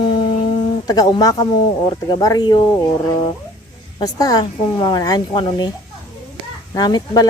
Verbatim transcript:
taga umaka mo or taga baryo or uh, basta kung mamanaan kung ano ni namit bala